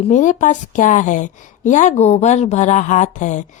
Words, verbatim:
मेरे पास क्या है? यह गोबर भरा हाथ है।